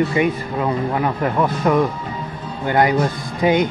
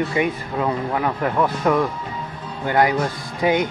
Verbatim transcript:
Case from one of the hostels where I was staying.